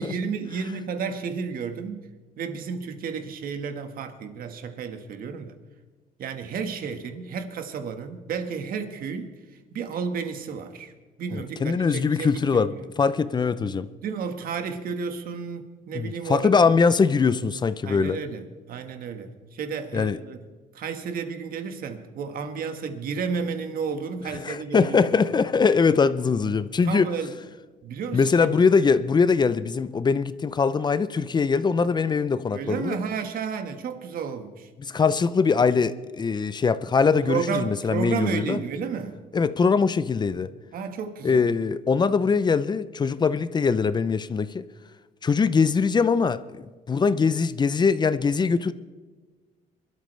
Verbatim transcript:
yirmi yirmi kadar şehir gördüm ve bizim Türkiye'deki şehirlerden farklı. Biraz şakayla söylüyorum da. Yani her şehrin, her kasabanın, belki her köyün bir albenisi var. Bilmiyorum, Evet, kendine dikkatini özgü bir çekti mi kültürü var. bilmiyorum. Fark ettim, evet hocam. Değil mi? O tarih görüyorsun, ne bileyim o. Farklı bir ambiyansa giriyorsunuz sanki Aynen böyle. öyle. Aynen öyle. Şeyde Yani e, Kayseri'ye bir gün gelirsen bu ambiyansa girememenin ne olduğunu Kayseri'de göreceksin. evet, haklısınız hocam. Çünkü Tam böyle, biliyor musun? mesela buraya da gel buraya da geldi. Bizim o benim gittiğim kaldığım aile Türkiye'ye geldi. Onlar da benim evimde Öyle mi? konakladılar. Ha, şahane. Çok güzel olmuş. Biz karşılıklı bir aile e, şey yaptık. Hala da görüşürüz Program mesela mail program yoluyla. öyleydi, öyle mi? Evet, program o şekildeydi. Ha, çok güzel. E, onlar da buraya geldi. Çocukla birlikte geldiler, benim yaşımdaki. Çocuğu gezdireceğim ama buradan gezi, geziye yani geziye götür